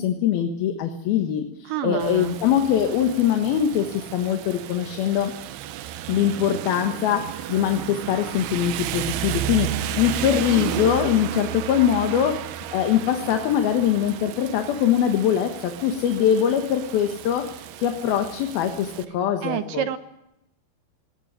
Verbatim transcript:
sentimenti ai figli. E e Ah. diciamo che ultimamente si sta molto riconoscendo l'importanza di manifestare sentimenti positivi. Quindi un sorriso, in un certo qual modo, ehm, in passato magari veniva interpretato come una debolezza. Tu sei debole, per questo ti approcci, fai queste cose, Eh, ecco. c'era